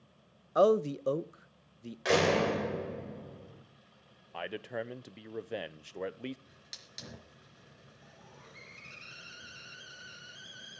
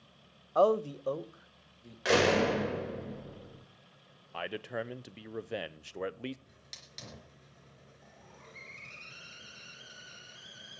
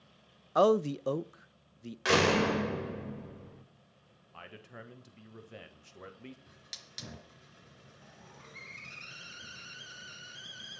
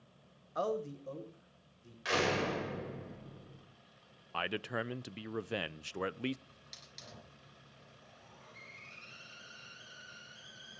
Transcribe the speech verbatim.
Oh, the oak, the oak. I determined to be revenged, or at least